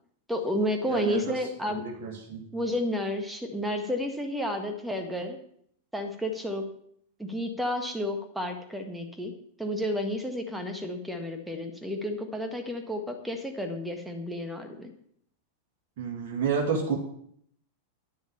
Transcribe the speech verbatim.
तो मेरे को Yeah, वहीं yeah, से that's a अब great question. मुझे नर्स नर्सरी से ही आदत है अगर संस्कृत श्लोक गीता श्लोक पाठ करने की। तो मुझे वहीं से सिखाना शुरू किया मेरे पेरेंट्स ने, क्योंकि उनको पता था कि मैं कोप अप कैसे करूंगी असेंबली एंड ऑल में। हम्म, मेरा तो स्कूल